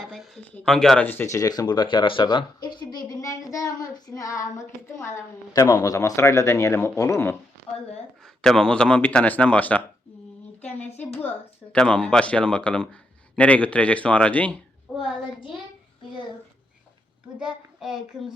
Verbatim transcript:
Evet, hangi aracı seçeceksin buradaki araçlardan? Hepsi birbirinden güzel ama hepsini almak istedim, alamam. Tamam, o zaman sırayla deneyelim, olur mu? Olur. Tamam, o zaman bir tanesinden başla. Hmm, bir tanesi bu olsun. Tamam, başlayalım bakalım. Nereye götüreceksin o aracı? O aracı biliyorum. Bu da e, kırmızı